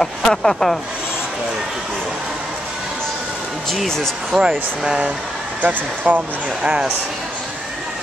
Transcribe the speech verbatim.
Jesus Christ, man. Got some problems in your ass.